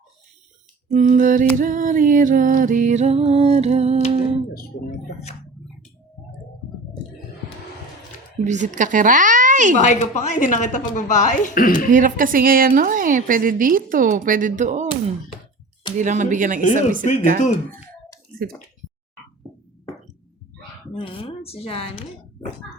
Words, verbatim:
Visit ka kay Ray! Bahay ka pa nga, hindi na kita pagbabahay. Hirap kasi ngayon, no eh. Pwede dito, pwede doon. Hindi lang nabigyan ng isa visit ka. Pwede doon. Hmm, si Johnny.